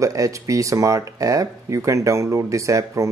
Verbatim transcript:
the H P Smart app. You can download this app from